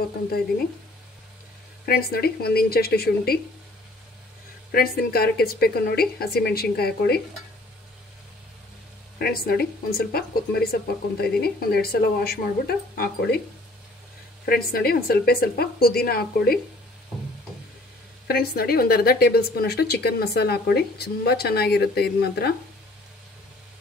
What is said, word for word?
ಹಾಕೊಂತ ಇದ್ದೀನಿ ಫ್ರೆಂಡ್ಸ್. ನೋಡಿ ಒಂದು ಇಂಚಷ್ಟು ಶುಂಠಿ ಫ್ರೆಂಡ್ಸ್. ನಿಮ್ಮ ಖಾರಕ್ಕೆ ಎಷ್ಟು ಬೇಕೋ ನೋಡಿ ಹಸಿಮೆಣಸಿನ್ಕಾಯಿ ಹಾಕೊಳ್ಳಿ ಫ್ರೆಂಡ್ಸ್. ನೋಡಿ ಒಂದು ಸ್ವಲ್ಪ ಕೊತ್ತಂಬರಿ ಸೊಪ್ಪು ಹಾಕ್ಕೊತಾ ಇದ್ದೀನಿ. ಒಂದು ಎರಡು ಸಲ ವಾಶ್ ಮಾಡಿಬಿಟ್ಟು ಹಾಕ್ಕೊಳ್ಳಿ ಫ್ರೆಂಡ್ಸ್. ನೋಡಿ ಒಂದು ಸ್ವಲ್ಪ ಸ್ವಲ್ಪ ಪುದೀನ ಹಾಕ್ಕೊಳ್ಳಿ ಫ್ರೆಂಡ್ಸ್. ನೋಡಿ ಒಂದು ಅರ್ಧ ಟೇಬಲ್ ಸ್ಪೂನ್ ಅಷ್ಟು ಚಿಕನ್ ಮಸಾಲ ಹಾಕ್ಕೊಳ್ಳಿ. ತುಂಬ ಚೆನ್ನಾಗಿರುತ್ತೆ ಇದು ಮಾತ್ರ.